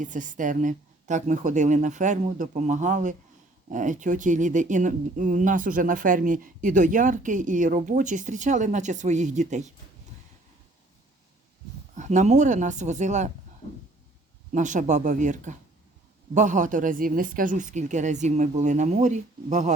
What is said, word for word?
цистерни. Так ми ходили на ферму, допомагали тьоті Ліди. І у нас уже на фермі і доярки, і робочі зустрічали, наче своїх дітей. На море нас возила наша баба Вірка. Багато разів, не скажу, скільки разів ми були на морі, багато.